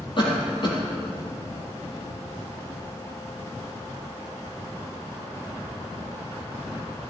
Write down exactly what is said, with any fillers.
(no speech)